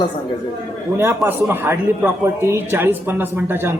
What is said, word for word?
सांगायचं पुण्यापासून hardly property चाळीस पन्नास मिनिटाच्या